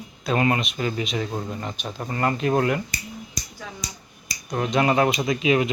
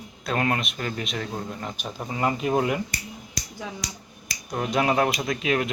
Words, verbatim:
তেমন মানুষ পেলে বিয়ে শাদী করবেন। আচ্ছা, তো আপনার নাম কি বললেন? জান্নাত। তো জান্নাত আপুর সাথে কীভাবে